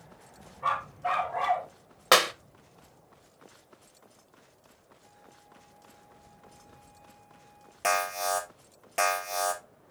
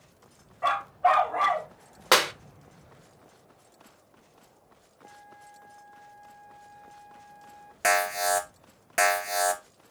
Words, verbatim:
(no speech)